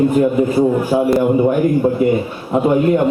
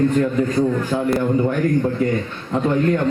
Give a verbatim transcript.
ಅಧ್ಯಕ್ಷರು ಶಾಲೆಯ ಒಂದು ವೈರಿಂಗ್ ಬಗ್ಗೆ ಅಥವಾ ಇಲ್ಲಿಯ